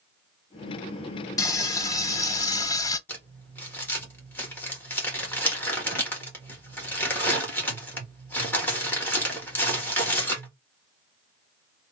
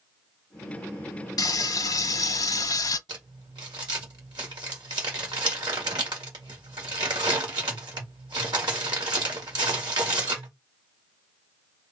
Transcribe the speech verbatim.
(no speech)